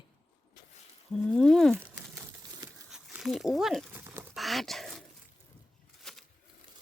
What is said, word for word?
อืมมีอ้วนปาด